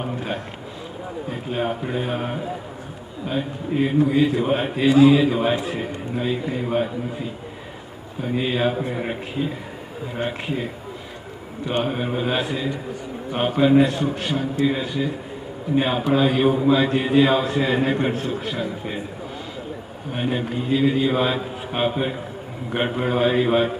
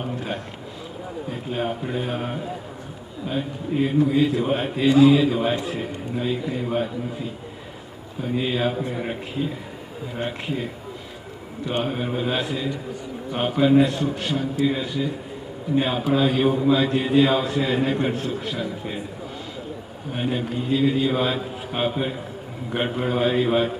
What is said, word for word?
એટલે આપણે એનું એ જ વાત એની એ જ વાત છે, નવી કંઈ વાત નથી. પણ એ આપણે રાખીએ રાખીએ તો આગળ વધારશે, તો આપણને સુખ શાંતિ રહેશે અને આપણા યોગમાં જે જે આવશે એને પણ સુખ શાંતિ. અને બીજી બધી વાત આપણે ગડબડવાળી વાત